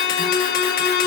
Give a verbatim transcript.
(no speech)